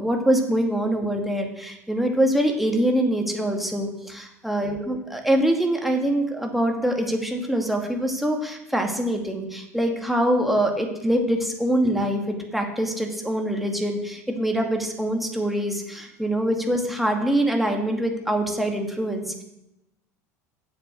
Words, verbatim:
what was going on over there. You know, it was very alien in nature also. uh, you know, everything I think about the Egyptian philosophy was so fascinating, like how uh, it lived its own life, it practiced its own religion, it made up its own stories, you know, which was hardly in alignment with outside influence.